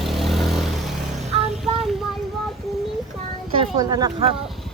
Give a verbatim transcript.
Careful, anak, ha?